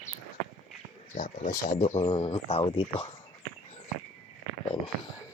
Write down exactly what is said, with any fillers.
Wala pa masyadong tao dito. Ayan.